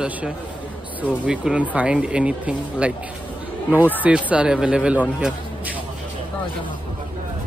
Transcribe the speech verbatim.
Russia, so we couldn't find anything, like no seats are available on here.